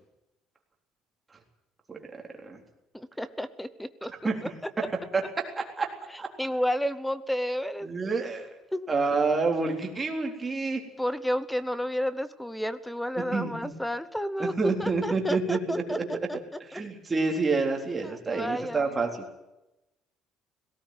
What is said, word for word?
Pues... Igual el Monte Everest. Ah, ¿por qué? ¿Qué? ¿Por qué? Porque aunque no lo hubieran descubierto, igual era la más alta, ¿no? Sí, sí era, sí era, está bien, eso Vaya. estaba fácil.